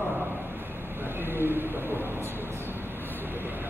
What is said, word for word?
Nanti kita pulang mas.